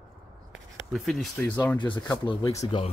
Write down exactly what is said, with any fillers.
We finished these oranges a couple of weeks ago,